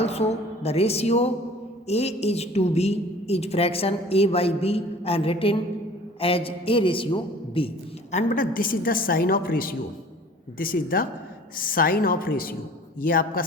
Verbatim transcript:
Also, the ratio A is to B is fraction A by B and written as A ratio B. And बेटा this is the sign of ratio. This is the sign of ratio. ये आपका